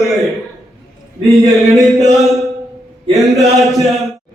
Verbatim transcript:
நீங்கள் நினைத்தால் எந்த ஆட்சியாளர்